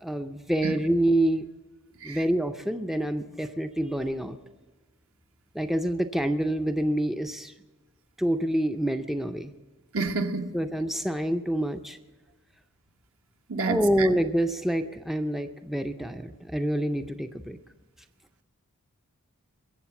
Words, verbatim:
uh, very, very often, then I'm definitely burning out. Like as if the candle within me is totally melting away. So if I'm sighing too much, That's oh, like this, like I'm like very tired. I really need to take a break.